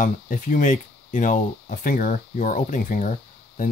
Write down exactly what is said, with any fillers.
Um, if you make, you know, a finger, your opening finger,